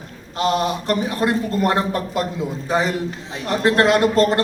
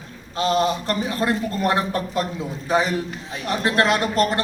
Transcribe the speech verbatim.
Uh, kami, ako rin po gumawa ng pagpag noon dahil uh, veterano po ako ng